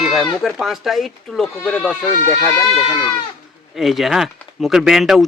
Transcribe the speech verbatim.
ভাই মুখের পাঁচটা একটু লক্ষ্য করে দর্শক দেখা দেন, দেখেন এই যে, হ্যাঁ মুখের ব্যান্ডটা